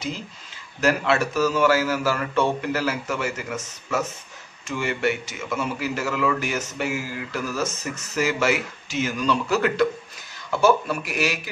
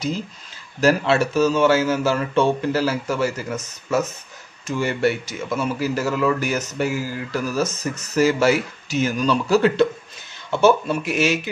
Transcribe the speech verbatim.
T. Then അടുത്തതെന്ന് പറയുന്നത് എന്താണ്, ടോപ്പിൻ്റെ length by thickness plus two A by T. അപ്പം നമുക്ക് integral of D S by കിട്ടുന്നത് സിക്സ് എ ബൈ ടി എന്ന് നമുക്ക് കിട്ടും. അപ്പോൾ നമുക്ക് എക്ക്